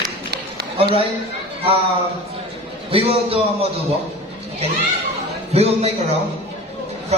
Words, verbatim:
Alright, um, we will do a model walk, okay? We will make a round.